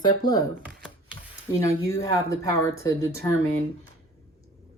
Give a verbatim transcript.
Self-love. You know, you have the power to determine